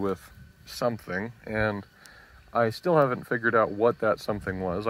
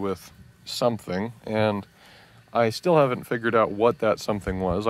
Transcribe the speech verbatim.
with something, and I still haven't figured out what that something was.